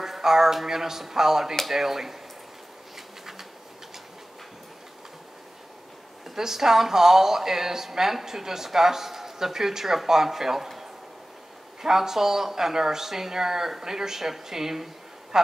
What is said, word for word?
our municipality daily. This town hall is meant to discuss the future of Bonnfield. Council and our senior leadership team